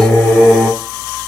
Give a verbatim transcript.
(no speech)